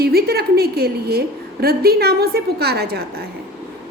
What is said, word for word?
जीवित रखने के लिए रद्दी नामों से पुकारा जाता है।